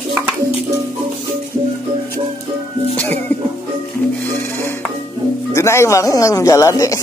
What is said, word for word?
Dunay bang jalan deh.